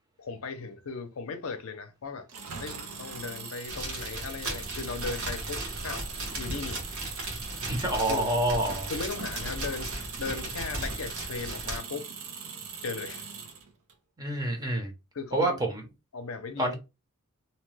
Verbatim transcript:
ผมไปถึงคือผมไม่เปิดเลยนะว่าแบบเฮ้ยต้องเดินไปตรงไหนอะไรยังไงคือเราเดินไปปุ๊บอ้าวอยู่นี่นี่อ๋อคือไม่ต้องหานะเดินเดินแค่แบ็คเก็ตเฟรมออกมาปุ๊บเจอเลยอืมอืมคือเพราะว่าผมออกแบบไว้ดีตอน